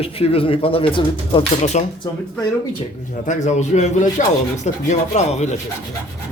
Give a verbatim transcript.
Przywiózł mi panowie, co wy... O, przepraszam. Co wy tutaj robicie? Ja tak założyłem, wyleciało, niestety nie ma prawa wylecieć.